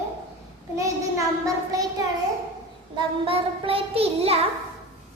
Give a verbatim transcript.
പിന്നെ ഇത് number plate ആണ്. നമ്പർ പ്ലേറ്റ് ഇല്ല.